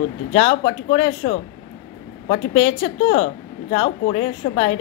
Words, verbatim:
যাও পটি করে এসো, পটি পেয়েছে তো, যাও করে এসো বাইরে।